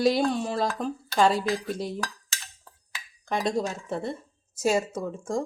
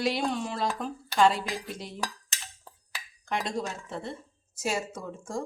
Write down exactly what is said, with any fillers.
ഉള്ളിയും മുളകും കറിവേപ്പിലയും കടുക് വറുത്തത് ചേർത്ത് കൊടുത്തു.